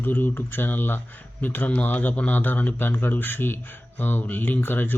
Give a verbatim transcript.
दूर यूट्यूब चॅनलला. मित्रांनो, आज आपण आधार आणि पॅन कार्ड विषयी लिंक करायची